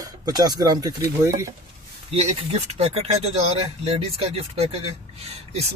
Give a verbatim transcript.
पचास ग्राम के करीब होएगी। ये एक गिफ्ट पैकेट है जो जा रहा है, लेडीज का गिफ्ट पैकेट है। इस